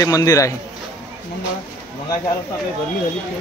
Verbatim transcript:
मंदिर आहे.